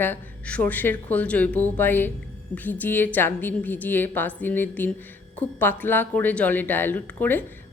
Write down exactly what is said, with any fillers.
সর্ষের খোল জৈব উপায়ে ভিজিয়ে চার দিন ভিজিয়ে পাঁচ দিনের দিন খুব পাতলা করে জলে ডাইলুট করে